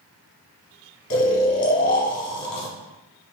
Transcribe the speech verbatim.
(no speech)